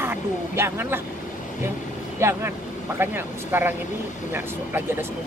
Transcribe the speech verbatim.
Aduh, janganlah. Ya, jangan. Makanya sekarang ini punya lagi ada